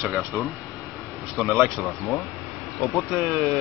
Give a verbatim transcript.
εργαστούν στον ελάχιστο βαθμό, οπότε